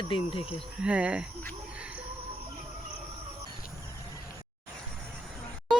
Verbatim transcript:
দিন থেকে। হ্যাঁ